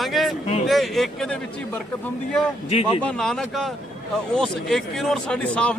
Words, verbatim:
ਤੇ ਏਕੇ ਦੇ ਵਿੱਚ ਹੀ ਬਰਕਤ ਹੁੰਦੀ ਹੈ। ਬਾਬਾ ਨਾਨਕ ਉਸ ਏਕੇ ਨੂੰ ਔਰ ਸਾਡੀ ਸਾਫ